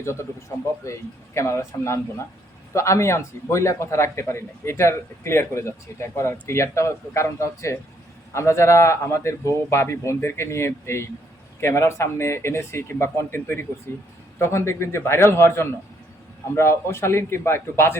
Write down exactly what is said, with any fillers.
যতটুকু সম্ভব এই ক্যামেরার সামনে আনবো না। তো আমি আনছি, বইলা কথা রাখতে পারি না, এটার ক্লিয়ার করে যাচ্ছি। এটা করার ক্লিয়ারটা কারণটা হচ্ছে আমরা যারা আমাদের বউ ভাবি বোনদেরকে নিয়ে এই ক্যামেরার সামনে এনেছি কিংবা কন্টেন্ট তৈরি করছি, তখন দেখবেন যে ভাইরাল হওয়ার জন্য আমরা অশালীন কিংবা একটু বাজে